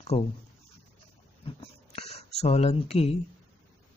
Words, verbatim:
को। सोलंकी